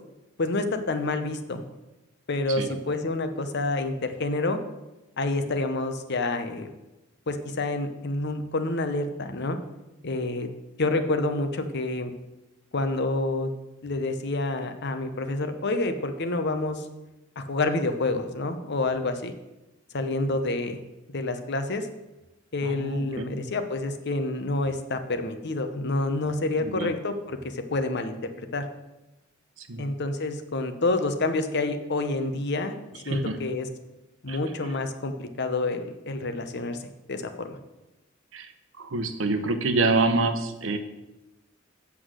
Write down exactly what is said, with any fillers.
pues no está tan mal visto, pero si Sí, fuese una cosa intergénero, ahí estaríamos ya, eh, pues quizá en en un con una alerta, ¿no? Eh, yo recuerdo mucho que cuando le decía a mi profesor: "Oiga, ¿y por qué no vamos a jugar videojuegos?", ¿no? O algo así, saliendo de de las clases, ah, él me okey, decía: "Pues es que no está permitido, no no sería entiendo, correcto porque se puede malinterpretar". sí. Entonces, con todos los cambios que hay hoy en día, siento que es mucho más complicado el el relacionarse de esa forma. Justo, yo creo que ya va más, eh